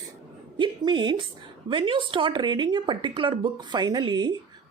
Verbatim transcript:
It means when you start reading a particular book finally,